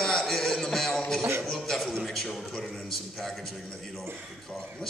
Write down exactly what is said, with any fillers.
that in the mail. We'll, we'll definitely make sure we're putting in some packaging that you don't get caught.